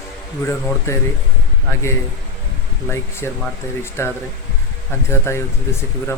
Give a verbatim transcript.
Video ನೋಡ್ತಾಯಿರಿ, ಹಾಗೆ like share ಮಾಡ್ತಾಯಿರಿ ಇಷ್ಟ ಆದರೆ ಅಂತ ಹೇಳ್ತಾ ಇವತ್ತಿನ ದಿವಸಕ್ಕೆ ವಿರಾಮ.